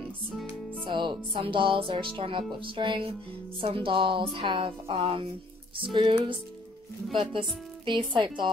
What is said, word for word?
So some dolls are strung up with string, some dolls have um, screws, but this these type dolls